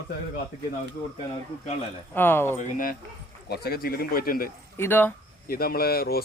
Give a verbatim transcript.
പിന്നെ കുറച്ചൊക്കെ ചിലരും പോയിട്ടുണ്ട്. ഇതോ ഇത് നമ്മളെ റോസ്